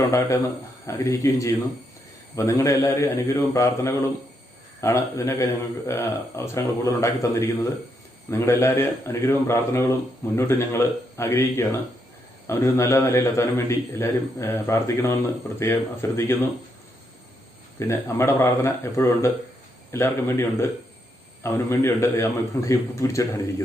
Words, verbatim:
ഉണ്ടാകട്ടെ എന്ന് ആഗ്രഹിക്കുകയും ചെയ്യുന്നു. അപ്പോൾ നിങ്ങളുടെ എല്ലാവരും അനുഗ്രഹവും പ്രാർത്ഥനകളും ആണ് ഇതിനൊക്കെ ഞങ്ങൾക്ക് അവസരങ്ങൾ കൂടുതൽ ഉണ്ടാക്കി തന്നിരിക്കുന്നത്. നിങ്ങളുടെ എല്ലാവരെയും അനുഗ്രഹവും പ്രാർത്ഥനകളും മുന്നോട്ട് ഞങ്ങൾ ആഗ്രഹിക്കുകയാണ്. അവനൊരു നല്ല നിലയിലെത്താനും വേണ്ടി എല്ലാവരും പ്രാർത്ഥിക്കണമെന്ന് പ്രത്യേകം അഭ്യർത്ഥിക്കുന്നു. പിന്നെ അമ്മയുടെ പ്രാർത്ഥന എപ്പോഴും ഉണ്ട്, എല്ലാവർക്കും വേണ്ടിയുണ്ട്, അവനും വേണ്ടിയുണ്ട്. അമ്മ ഇപ്പം കൈ പിടിച്ചിട്ടാണ് ഇരിക്കുന്നത്.